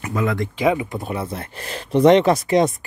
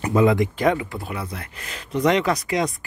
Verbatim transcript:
মালা দেখা রূপত করা যায়। তো যাই হোক আজকে আজকে